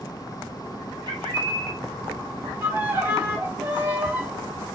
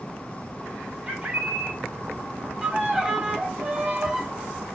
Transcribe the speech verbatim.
(no speech)